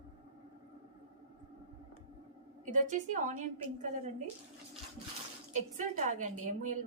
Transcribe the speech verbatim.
ఇది వచ్చేసి onion pink colour అండి. ఎక్సెల్ ట్యాగ్ అండి, ఎంఎల్